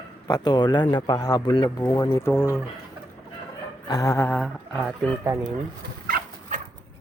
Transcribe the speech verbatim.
patola, napahabol na bunga nitong uh, ating tanim.